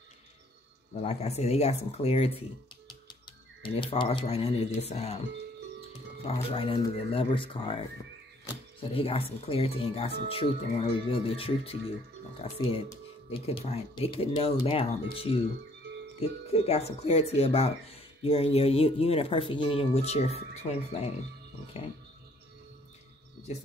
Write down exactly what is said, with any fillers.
But like I said, they got some clarity. And it falls right under this, um, falls right under the Lovers card. So they got some clarity and got some truth and want to reveal their truth to you. Like I said, they could find, they could know now that you could, could got some clarity about you're in your, you, you in a perfect union with your twin flame. Okay.